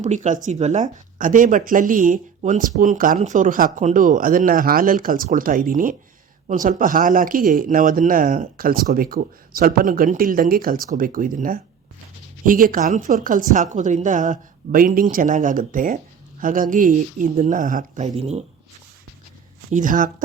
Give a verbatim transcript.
ಪುಡಿ ಕಲಿಸಿದ್ವಲ್ಲ ಅದೇ ಬಟ್ಲಲ್ಲಿ ಒಂದು ಸ್ಪೂನ್ ಕಾರ್ನ್ಫ್ಲೋರ್ ಹಾಕ್ಕೊಂಡು ಅದನ್ನು ಹಾಲಲ್ಲಿ ಕಲಿಸ್ಕೊಳ್ತಾ ಇದ್ದೀನಿ. ಒಂದು ಸ್ವಲ್ಪ ಹಾಲು ಹಾಕಿ ನಾವು ಅದನ್ನು ಕಲಿಸ್ಕೋಬೇಕು. ಸ್ವಲ್ಪನೂ ಗಂಟಿಲ್ದಂಗೆ ಕಲಿಸ್ಕೋಬೇಕು. ಇದನ್ನು ಹೀಗೆ ಕಾರ್ನ್ಫ್ಲೋರ್ ಕಲಸಿ ಹಾಕೋದ್ರಿಂದ ಬೈಂಡಿಂಗ್ ಚೆನ್ನಾಗಾಗುತ್ತೆ. ಹಾಗಾಗಿ ಇದನ್ನು ಹಾಕ್ತಾಯಿದ್ದೀನಿ. ಇದು ಹಾಕ್ತಾ